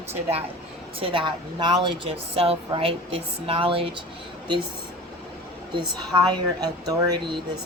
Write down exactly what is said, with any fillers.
to that to that knowledge of self, right? This knowledge, this this higher authority, this